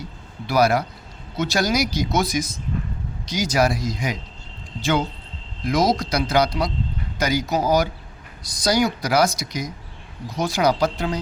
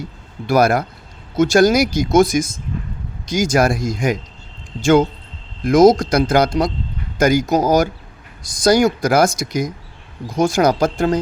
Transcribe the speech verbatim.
द्वारा कुचलने की कोशिश की जा रही है, जो लोकतंत्रात्मक तरीकों और संयुक्त राष्ट्र के घोषणा पत्र में